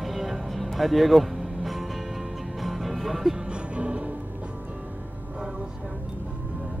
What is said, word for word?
Hi, Diego.